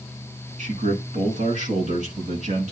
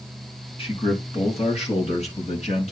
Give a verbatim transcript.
She gripped both our shoulders with a gentle